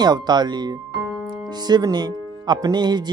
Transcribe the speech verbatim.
अवतार लिए। शिव ने अपने ही